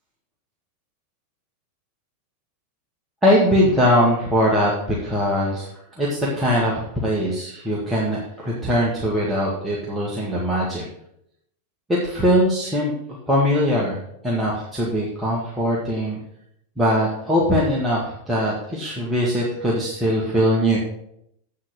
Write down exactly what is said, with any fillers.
I'd be down for that because it's the kind of place you can return to without it losing the magic. It feels sim- familiar enough to be comforting, but open enough that each visit could still feel new.